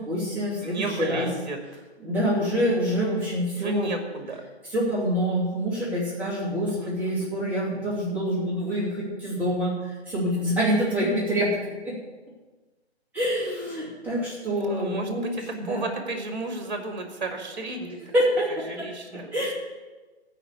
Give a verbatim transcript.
успокойся, в Не следующий раз. влезет. Да, уже уже, в общем, Уже всё некуда. всё полно. Муж опять скажет: "Господи, скоро я долж должен буду выехать из дома, всё будет занято твоими тряпками". Так что, Ну, может быть, ну это да. повод, опять же, мужу задуматься о расширении, так сказать, жилищных.